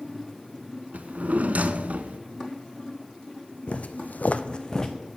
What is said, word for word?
(no speech)